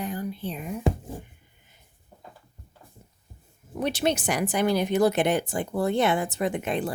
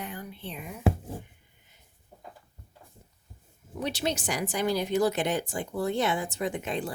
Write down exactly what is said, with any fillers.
down here. Which makes sense. I mean, if you look at it, it's like, well, yeah, that's where the guidelines